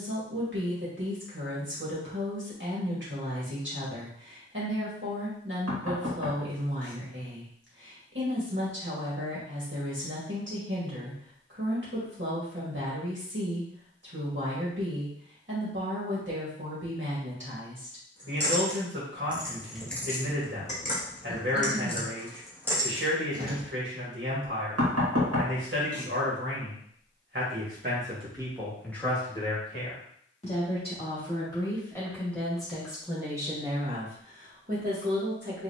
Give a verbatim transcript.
The result would be that these currents would oppose and neutralize each other, and therefore none would flow in wire A. Inasmuch, however, as there is nothing to hinder, current would flow from battery C through wire B, and the bar would therefore be magnetized. The indulgence of Constantine admitted them, at a very tender age, to share the administration of the empire, and they studied the art of reigning at the expense of the people entrusted to their care. Endeavor to offer a brief and condensed explanation thereof, with as little technical